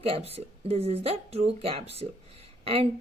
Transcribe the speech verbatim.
capsule. This is the true capsule. And